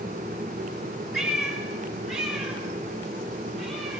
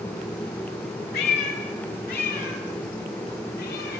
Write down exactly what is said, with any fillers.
(no speech)